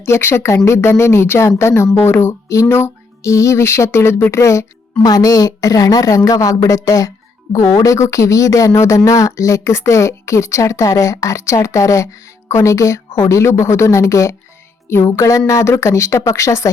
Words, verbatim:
ಪ್ರತ್ಯಕ್ಷ ಕಂಡಿದ್ದನ್ನೇ ನಿಜ ಅಂತ ನಂಬೋರು. ಇನ್ನು ಈ ವಿಷಯ ತಿಳಿದ್ಬಿಟ್ರೆ ಮನೆ ರಣರಂಗವಾಗ್ಬಿಡತ್ತೆ. ಗೋಡೆಗೂ ಕಿವಿ ಇದೆ ಅನ್ನೋದನ್ನ ಲೆಕ್ಕಿಸ್ದೆ ಕಿರ್ಚಾಡ್ತಾರೆ, ಅರ್ಚಾಡ್ತಾರೆ, ಕೊನೆಗೆ ಹೊಡಿಲೂಬಹುದು ನನಗೆ. ಇವುಗಳನ್ನಾದ್ರೂ ಕನಿಷ್ಠ ಪಕ್ಷ ಸಹಿ